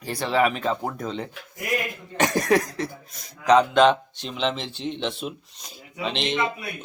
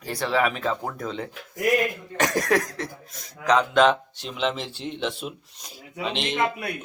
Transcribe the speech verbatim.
हे सगळं आम्ही कापून ठेवले. कांदा, शिमला मिरची, लसूण आणि